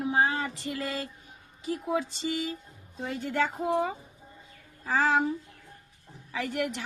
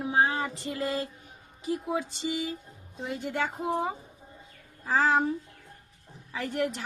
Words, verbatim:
মা আর ছেলে কি করছি, তো এই যে দেখো আম, এই যে